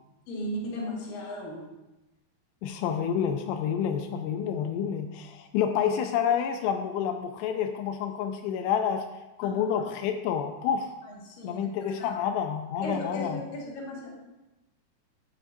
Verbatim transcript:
Sí, demasiado. Es horrible, es horrible, es horrible, horrible. Y los países árabes, la mu- las mujeres, cómo son consideradas como un objeto. Puf, Ay, no me sí, interesa nada, nada, eso, eso, nada. eso es demasiado.